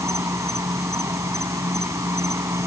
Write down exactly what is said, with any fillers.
(no speech)